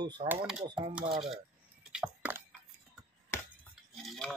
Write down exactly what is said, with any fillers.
सावन का सोमवार है।